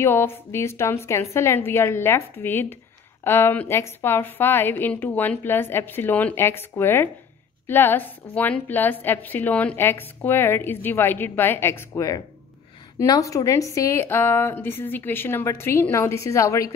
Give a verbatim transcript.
of these terms cancel and we are left with um, x power five into one plus epsilon x squared plus one plus epsilon x squared is divided by x squared. Now students, say uh, this is equation number three. Now this is our equation